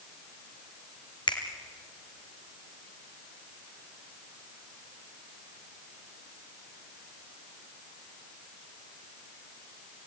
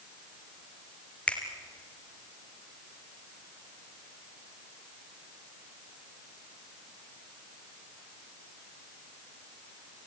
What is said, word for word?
(no speech)